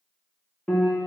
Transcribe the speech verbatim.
(no speech)